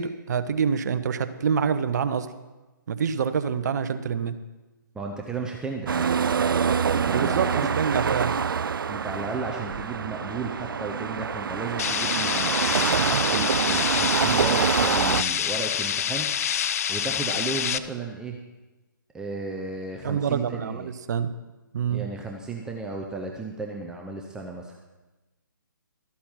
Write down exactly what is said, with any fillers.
هتيجي مش انت مش هتلم حاجه في الامتحان اصلا، مفيش درجات في الامتحان عشان تلمها. ما هو انت كده مش هتنجح. بالظبط مش هتنجح يعني. انت على الاقل عشان تجيب مقبول حتى وتنجح انت لازم تجيب ورقه الامتحان وتاخد عليهم مثلا ايه آه كام درجه من اعمال السنه، يعني خمسين تاني او تلاتين تاني من اعمال السنه مثلا.